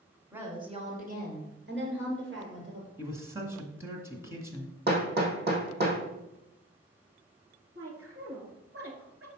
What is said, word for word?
Rose yawned again, and then hummed a fragment of a. It was such a dirty kitchen. Why, Colonel, what a